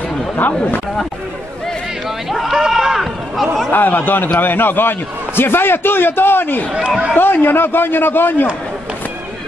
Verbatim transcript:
Ah, va Tony otra vez, no, coño. Si el fallo es tuyo, Tony. Coño, no, coño, no, coño.